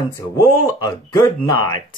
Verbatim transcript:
To all a good night.